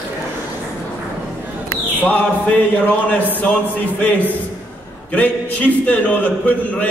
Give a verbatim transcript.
Far fae your honest sonsie face, great chieftain o' the puddin'